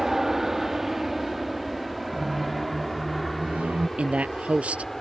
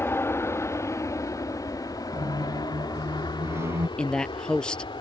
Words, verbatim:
In that host